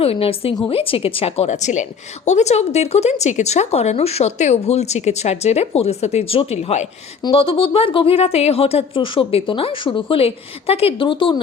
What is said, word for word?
ওই নার্সিংহোমে চিকিৎসা করাছিলেন। অভিযোগ, দীর্ঘদিন চিকিৎসা করানোর সত্ত্বেও ভুল চিকিৎসার জেরে পরিস্থিতি জটিল হয়। গত বুধবার গভীর রাতে হঠাৎ প্রসব বেদনা শুরু হলে তাকে দ্রুত